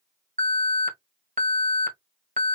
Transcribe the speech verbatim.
(no speech)